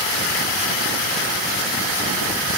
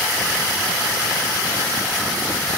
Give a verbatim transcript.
(no speech)